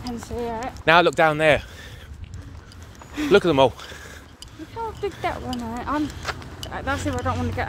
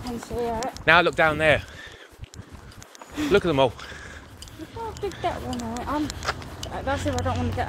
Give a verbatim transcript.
Can you see it? Now look down there. Look at them all. Look how big that one is. I'm, that's if I don't want to get